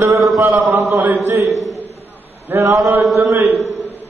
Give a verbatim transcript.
వేల రూపాయల ప్రాంతంలో ఇచ్చి నేను ఆలోచించింది